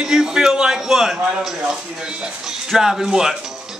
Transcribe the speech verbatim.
You feel like what? Right over there. I'll see you there in a second. Driving what?